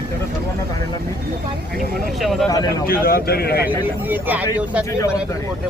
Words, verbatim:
तर सर्वांना झालेला मी आणि मनुष्यवधाची जबाबदारी राहील.